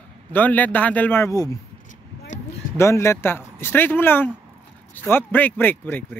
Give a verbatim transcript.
Don't let the handlebar move. Don't let the... Straight mo lang. Stop. Brake, brake, brake, brake.